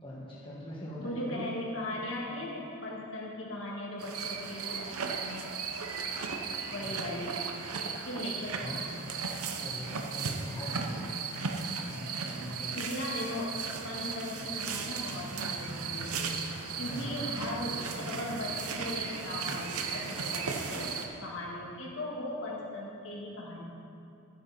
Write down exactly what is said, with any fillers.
अच्छा, तो वैसे होता मुझे क्या है? पहले कहानियां आती है, पंचतंत्र की कहानियां जो बच्चे बच्चे के लिए लिखे जाते हैं, वही वाली उसकी लेके आना। चलो मैं कल कल से मैं कल से सीखना देखो, पंचतंत्र की कहानियां बहुत सारी होती है, क्योंकि अगर बच्चे शौक रखते हैं कहानियों के, तो वो पंचतंत्र के ही कहानी